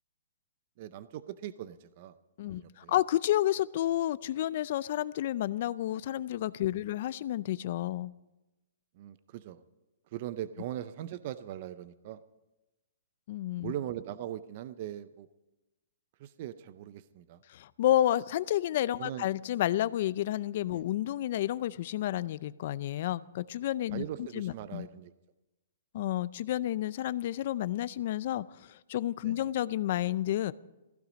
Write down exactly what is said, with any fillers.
네. 남쪽 끝에 있거든요 제가 음. 아 이렇게. 그 지역에서 또 주변에서 사람들을 만나고 사람들과 교류를 하시면 되죠. 음 그죠. 그런데 음. 병원에서 "산책도 하지 말라." 이러니까 몰래 음. 몰래 나가고 있긴 한데 뭐 글쎄요. 잘 모르겠습니다. 뭐 산책이나 이런 걸 저는 가지 말라고 얘기를 하는 게 뭐 네. 운동이나 이런 걸 조심하라는 얘기일 거 아니에요. 그러니까 주변에 있는 "바이러스 사람들 조심하라." 만나 이런 얘기죠. 어 주변에 있는 사람들 새로 만나시면서 쪼금 네. 긍정적인 마인드